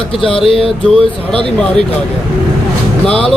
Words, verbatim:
तक जा रहे हैं जो इस हड़ा की मार ही खा गया नाल